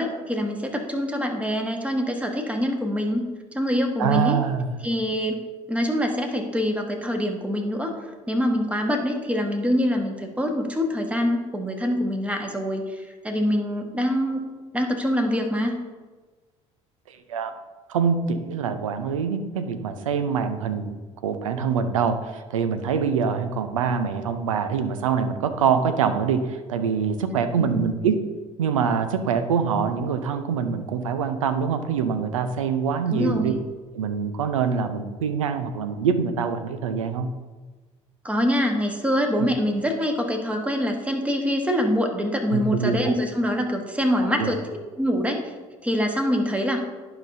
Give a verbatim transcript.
Thì là mình sẽ tập trung cho bạn bè này, cho những cái sở thích cá nhân của mình, cho người yêu của mình ấy. À. Thì nói chung là sẽ phải tùy vào cái thời điểm của mình nữa. Nếu mà mình quá bận ấy, thì là mình đương nhiên là mình phải bớt một chút thời gian của người thân của mình lại rồi, tại vì mình đang đang tập trung làm việc mà. Thì, à, không chỉ là quản lý cái việc mà xem màn hình của bản thân mình đâu, tại vì mình thấy bây giờ còn ba mẹ, ông bà, thí dụ mà sau này mình có con có chồng nữa đi, tại vì sức khỏe của mình mình biết, nhưng mà sức khỏe của họ, những người thân của mình mình cũng phải quan tâm, đúng hông? Thí dụ mà người ta xem quá Đúng nhiều đi, rồi. thì mình có nên là mình khuyên ngăn hoặc là mình giúp người ta quản lý thời gian hông? Có nha, ngày xưa ấy, bố mẹ Ừm. mình rất hay có cái thói quen là xem ti vi rất là muộn đến tận mười một giờ đêm, rồi xong đó là, kiểu, xem mỏi mắt rồi th ngủ đấy. Thì là xong mình thấy là